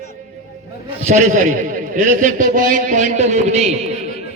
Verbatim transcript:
sorry sorry रिसेप्ट point point two हुगनी